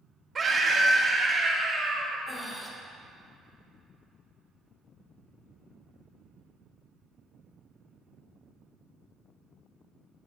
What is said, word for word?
(no speech)